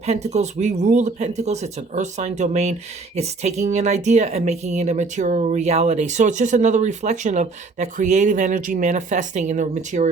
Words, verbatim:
Pentacles. We rule the Pentacles. It's an earth sign domain. It's taking an idea and making it a material reality. So it's just another reflection of that creative energy manifesting in the material